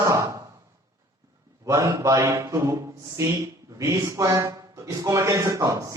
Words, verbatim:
one by two C we square, तो इसको मैं कह सकता हूं